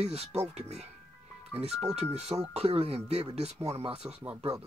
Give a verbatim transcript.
Jesus spoke to me, and he spoke to me so clearly and vivid this morning, my sister, my brother.